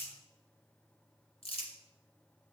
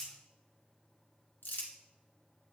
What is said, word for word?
(no speech)